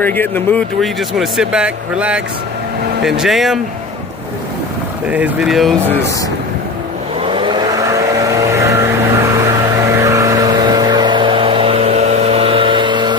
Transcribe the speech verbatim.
Get in the mood to where you just want to sit back, relax, and jam. And his videos is